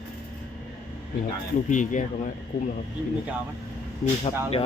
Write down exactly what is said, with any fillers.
นี่ครับลูกพี่แกก็มาคุ้มแล้วครับมีกาวไหมมีครับเดี๋ยว